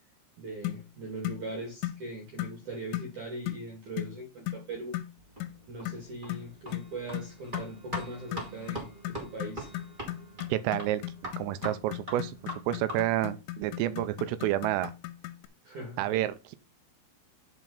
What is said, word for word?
de, de los lugares que, que me gustaría visitar y, y dentro de eso se encuentra Perú. No sé si tú me puedas contar un poco más acerca de, de tu país. ¿Qué tal, Elkin? ¿Cómo estás? Por supuesto, por supuesto, acá de tiempo que escucho tu llamada. A ver,